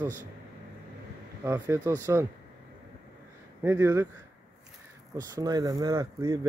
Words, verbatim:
olsun. Afiyet olsun. Ne diyorduk? O Sunay'la Meraklı'yı